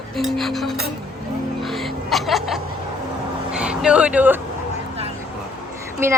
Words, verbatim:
ดูดูมีนะ